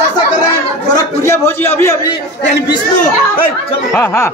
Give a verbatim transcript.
ऐसा कर रहे हैं गोरखपुरिया भौजी अभी अभी यानी विष्णु। हाँ हाँ